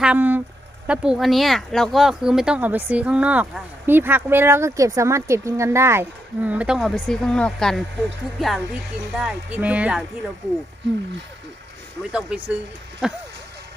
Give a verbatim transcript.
ทำแล้วปลูกอันนี้เราก็คือไม่ต้องออกไปซื้อข้างนอกมีผักเวลาก็เก็บสามารถเก็บกินกันได้อืมไม่ต้องออกไปซื้อข้างนอกกันปลูกทุกอย่างที่กินได้กินทุกอย่างที่เราปลูกไม่ต้องไปซื้อ